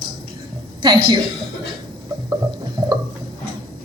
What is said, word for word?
Thank you.